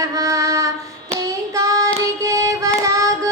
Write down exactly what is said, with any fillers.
केंकारी केवला